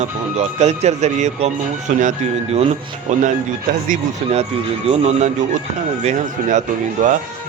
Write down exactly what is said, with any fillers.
पवंदो आहे। कल्चर ज़रिए क़ौमूं सुञातियूं वेंदियूं आहिनि, उन्हनि जूं तहज़ीबूं सुञातियूं वेंदियूं आहिनि, उन्हनि जो उथणु वेहणु सुञातो वेंदो आहे।